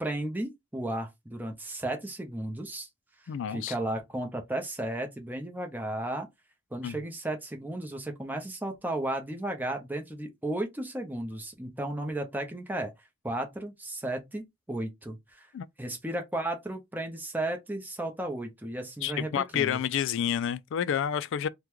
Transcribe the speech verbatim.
prende o ar durante sete segundos, fica Nossa. lá, conta até sete, bem devagar. Quando Hum. chega em sete segundos, você começa a soltar o ar devagar dentro de oito segundos. Então, o nome da técnica é quatro, sete, oito. Respira quatro, prende sete, solta oito. E assim vai Tipo uma repetindo. pirâmidezinha, né? Que legal, acho que eu já